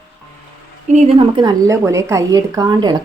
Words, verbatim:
ഇനി ഇത് നമുക്ക് നല്ലപോലെ കൈയെടുക്കാണ്ട് ഇളക്കാം.